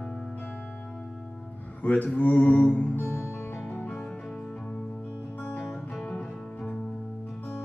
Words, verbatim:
Où êtes-vous?